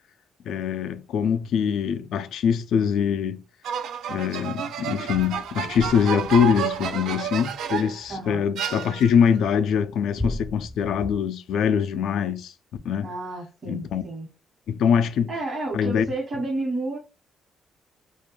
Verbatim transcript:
é, como que artistas e, é, enfim, artistas e atores, vamos dizer assim, eles, Aham. é, a partir de uma idade, já começam a ser considerados velhos demais, né? Ah, sim, Então, sim. então acho que É, é, o a que eu ideia... sei é que a Demi Moore